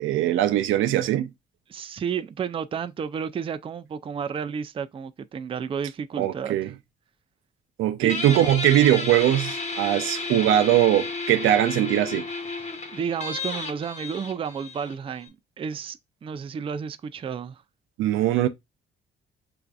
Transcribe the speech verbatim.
eh, las misiones y así. Sí, pues no tanto, pero que sea como un poco más realista, como que tenga algo de Ok, dificultad. ok. ¿Tú como qué videojuegos has jugado que te hagan sentir así? Digamos, con unos amigos jugamos Valheim. Es, no sé si lo has escuchado. No, no.